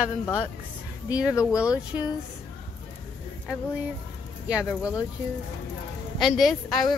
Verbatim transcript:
Seven bucks. These are the willow chews, I believe. Yeah, they're willow chews. And this, I would